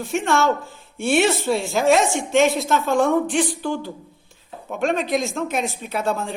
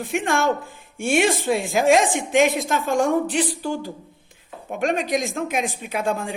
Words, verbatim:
no final. Isso, esse texto está falando disso tudo. O problema é que eles não querem explicar da maneira